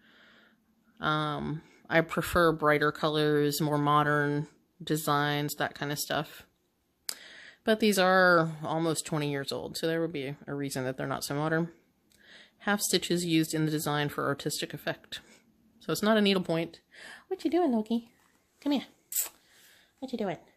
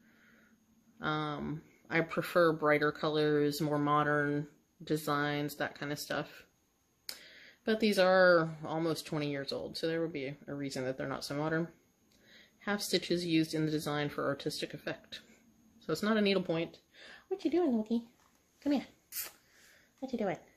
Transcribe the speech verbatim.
Um, I prefer brighter colors, more modern designs, that kind of stuff. But these are almost twenty years old, so there would be a reason that they're not so modern. Half stitches used in the design for artistic effect. So it's not a needlepoint. What you doing, Loki? Come here. What you doing?